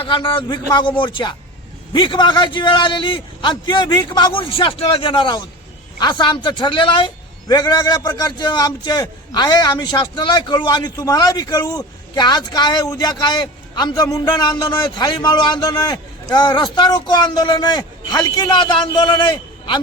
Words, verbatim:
काढणार भीक मागो मोर्चा. भीक मागायची वेळ आलेली आणि ते भीक मागून शासनाला देणार आहोत असं आमचं ठरलेलं आहे. वेगवेगळ्या प्रकारचे आमचे आहे, आम्ही शासनालाही कळवू आणि तुम्हाला बी कळवू की आज काय आहे, उद्या काय. आमचं मुंडन आंदोलन आहे, थाळीमाळू आंदोलन आहे, रस्ता रोको आंदोलन आहे, हलकी नाद आंदोलन आहे.